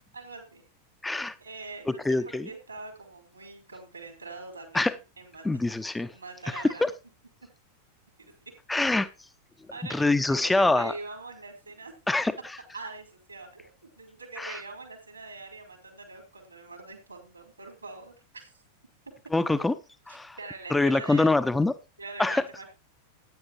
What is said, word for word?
algo así. Eh, no sé Ok, ok. por qué estaba como muy compenetrado también en mantener Disocié. como mala la... Sí. Ahora necesito que Redisociaba. revivamos la escena. Ah, disociaba. Necesito que revivamos la escena de Arya matándolos con Mar de fondo, por favor. ¿Cómo, cómo, cómo? Claro, la ¿Revivir la escena con de... Don Omar de fondo? Claro, claro,